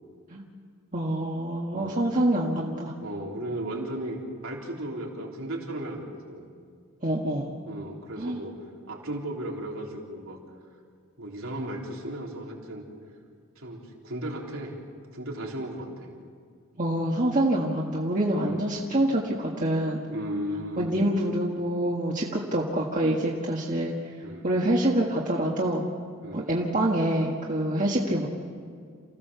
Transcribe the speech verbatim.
어, 상상이 안 간다. 어, 우리는 완전히 말투도 약간 군대처럼 해야 되거든. 어, 어. 어, 그래서 뭐 압존법이라 그래가지고 막 뭐 이상한 말투 쓰면서 하여튼 좀 군대 같아. 군대 다시 온 것 같아. 어, 상상이 안 간다. 우리는 완전 수평적이거든. 뭐, 음, 님 부르고, 뭐, 직급도 없고, 아까 얘기했다시, 음, 우리 회식을 가더라도, 그 음. 엠빵에 그 회식비